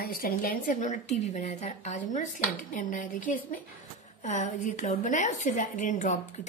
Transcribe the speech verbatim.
Standing line से हम लोगों ने टीवी बनाया था, आज हम लोगों ने स्लैंटेड लाइन बनाया। देखिए इसमें ये क्लाउड बनाया, उससे रेन ड्रॉप की